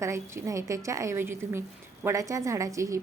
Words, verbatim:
करायची नाही. त्याच्याऐवजी तुम्ही वडाच्या झाडाची ही